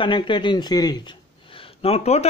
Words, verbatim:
connected in series. Now total